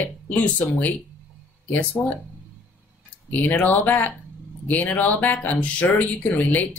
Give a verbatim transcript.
lose some weight. Guess what? Gain it all back. Gain it all back. I'm sure you can relate to